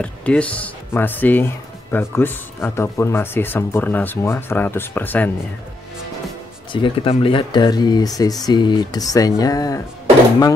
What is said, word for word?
Harddisk masih bagus ataupun masih sempurna semua seratus persen ya. Jika kita melihat dari sisi desainnya, memang